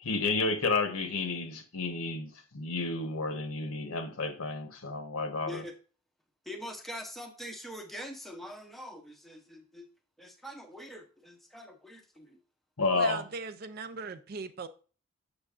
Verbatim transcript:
he, and you know, he could argue he needs he needs you more than you need him type thing. So why bother? Yeah. He must got some things to against him. I don't know. It's it's, it, it's kind of weird. It's kind of weird to me. Well, well, there's a number of people